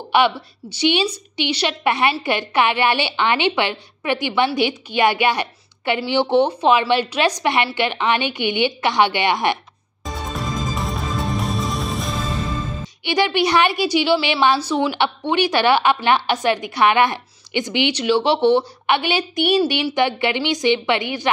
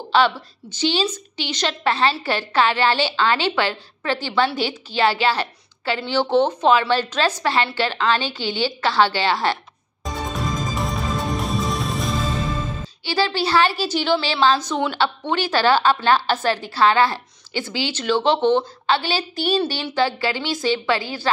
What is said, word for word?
अब jeans T shirt पहनकर कार्यालय आने पर प्रतिबंधित किया गया है। कर्मियों को फॉर्मल ड्रेस पहनकर आने के लिए कहा गया है। इधर बिहार के जिलों में मानसून अब पूरी तरह अपना असर दिखा रहा है। इस बीच लोगों को अगले तीन दिन तक गर्मी से बड़ी